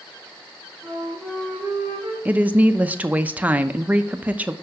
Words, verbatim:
It is needless to waste time in recapitulating